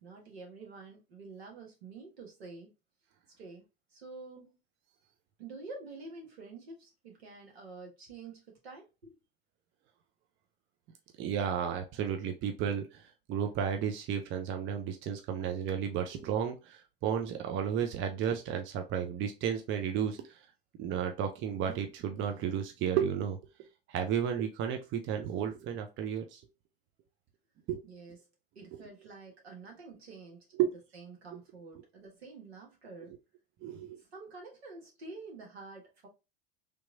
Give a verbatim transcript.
Not everyone will love us mean to say stay. So do you believe in friendships? It can uh, change with time. Yeah, absolutely. People grow, priorities shift, and sometimes distance come naturally, but strong bonds always adjust and surprise. Distance may reduce uh, talking, but it should not reduce care, you know. Have you ever reconnect with an old friend after years? Yes, it felt like uh, nothing changed. The same comfort, the same laughter. Some connections stay in the heart for